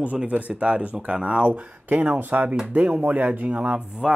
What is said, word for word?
Os universitários no canal. Quem não sabe, dê uma olhadinha lá, vá